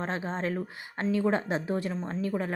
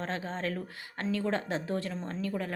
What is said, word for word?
గారెలు అన్నీ కూడా దద్దోజనము అన్నీ కూడా